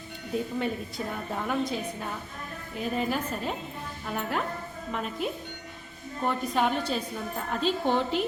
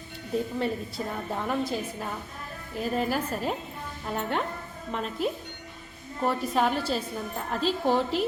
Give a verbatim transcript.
దీపం వెలిగించిన, దానం చేసిన, ఏదైనా సరే అలాగా మనకి కోటి సార్లు చేసినంత, అది కోటి